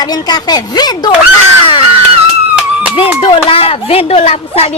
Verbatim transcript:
Sabine ka fait vingt dollars. vingt dollars, vingt dollars pour Sabine.